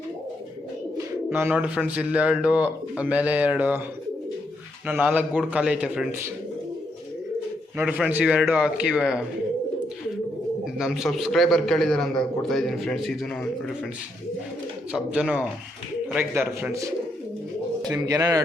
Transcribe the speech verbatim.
ನಾನು ನೋಡಿ ಫ್ರೆಂಡ್ಸ್, ಇಲ್ಲಿ ಎರಡು, ಮೇಲೆ ಎರಡು, ನಾನು ನಾಲ್ಕು ಗೂಡು ಖಾಲಿ ಐತೆ ಫ್ರೆಂಡ್ಸ್. ನೋಡಿ ಫ್ರೆಂಡ್ಸ್, ಇವೆರಡು ಹಾಕಿ ಇದು ನಮ್ಮ ಸಬ್ಸ್ಕ್ರೈಬರ್ ಕೇಳಿದ್ದಾರೆ ಅಂತ ಕೊಡ್ತಾಯಿದ್ದೀನಿ ಫ್ರೆಂಡ್ಸ್. ಇದೂ ನೋಡಿ ಫ್ರೆಂಡ್ಸ್, ಸಬ್ ಜನ ರೇಗ್ತಾರೆ ಫ್ರೆಂಡ್ಸ್. ನಿಮ್ಗೆ ಏನೇನು